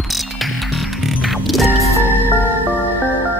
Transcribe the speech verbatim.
(no speech)